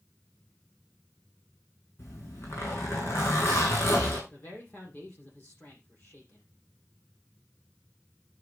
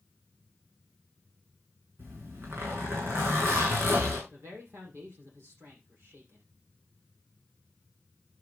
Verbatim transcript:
The very foundations of his strength were shaken.